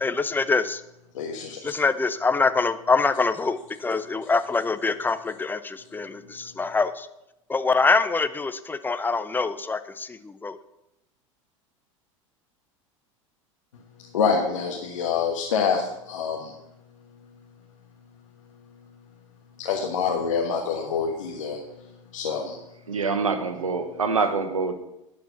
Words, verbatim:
Hey, listen to this. Please. Listen at this. I'm not gonna. I'm not gonna vote because it, I feel like it would be a conflict of interest, being that this is my house. But what I am going to do is click on I don't know so I can see who voted. Right, and as the uh, staff, um, as the moderator, I'm not going to vote either. So yeah, I'm not going to vote. I'm not going to vote